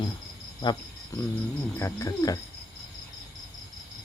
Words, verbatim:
ปั๊บอืมคักคักคัก